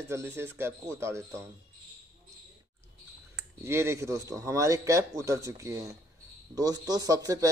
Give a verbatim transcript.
जल्दी से इस कैप को उतार देता हूँ। ये देखिए दोस्तों, हमारी कैप उतर चुकी है। दोस्तों सबसे पहले